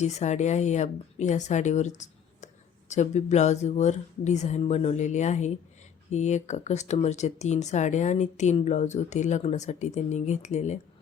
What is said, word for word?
जी साडी आहे या या साडीवर छबी ब्लाउजवर डिझाईन बनवलेली आहे। ही एका कस्टमरच्या तीन साड्या आणि तीन ब्लाउज होते लग्नासाठी त्यांनी घेतलेले।